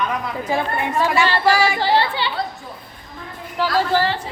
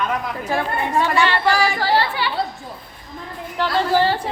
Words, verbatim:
તો ચલો ફ્રેન્ડ્સ ફટાફટ તમે જોયા છે